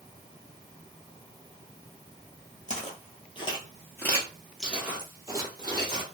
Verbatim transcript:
(no speech)